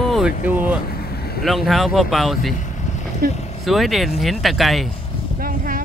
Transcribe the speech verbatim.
โอ้ดูรองเท้าพ่อเปาสิสวยเด่นเห็นแต่ไกล